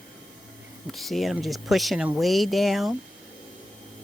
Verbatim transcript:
See, I'm just pushing them way down.